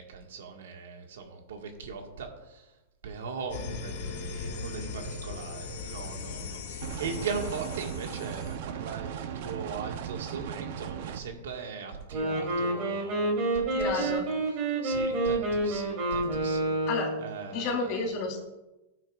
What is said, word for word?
canzone insomma un po' vecchiotta, però nulla di particolare, no, no, no. E il pianoforte invece, per parlare di tuo altro strumento, mi è sempre attirato. Attirato? Sì, tantissimo, tantissimo. Allora, eh, diciamo che io sono